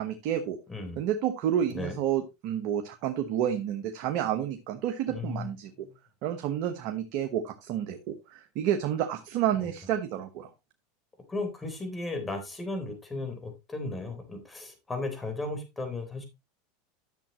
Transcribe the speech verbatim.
잠이 깨고 음. 근데 또 그로 인해서 네. 음 뭐 잠깐 또 누워 있는데 잠이 안 오니까 또 휴대폰 음. 만지고 그럼 점점 잠이 깨고 각성되고 이게 점점 악순환의 어. 시작이더라고요. 어 그럼 그 시기에 낮 시간 루틴은 어땠나요? 음 밤에 잘 자고 싶다면 사실